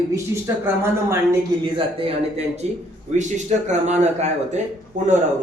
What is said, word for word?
विशिष्ट क्रमानं मांडणी केली जाते आणि त्यांची विशिष्ट क्रमानं काय होते पुनरावृत्ती